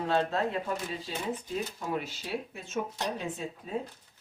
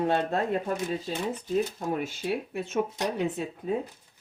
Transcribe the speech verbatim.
yapabileceğiniz bir hamur işi ve çok da lezzetli